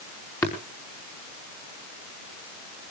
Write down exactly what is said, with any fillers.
(no speech)